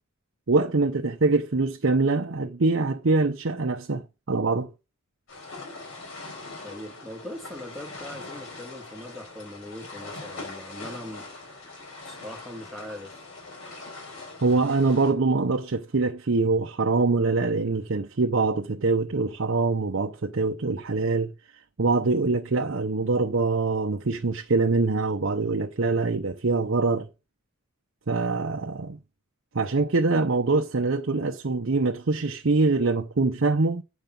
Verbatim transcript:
وقت ما انت تحتاج الفلوس كاملة هتبيع هتبيع الشقة نفسها على بعضها. طيب موضوع السندات ده عايزين نتكلم في مدى حرمانيته مثلا، لأن أنا م- بصراحة مش عارف. هو انا برضو ما اقدرش افتي لك فيه هو حرام ولا لا، لان كان في بعض فتاوى تقول حرام وبعض فتاوى تقول حلال، وبعض يقول لك لا المضاربة مفيش مشكلة منها، وبعض يقول لك لا لا يبقى فيها غرر. ف... فعشان كده موضوع السندات والاسهم دي ما تخشش فيه غير لما تكون فاهمه